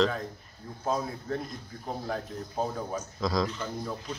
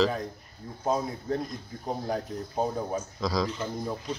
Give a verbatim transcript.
Like you pound it when it become like a powder one. Uh-huh. You can you know put